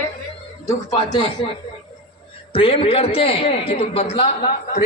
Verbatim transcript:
दुख पाते हैं, प्रेम करते हैं कि तुम बदला